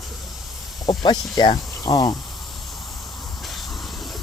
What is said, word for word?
꽃밭이지. 어.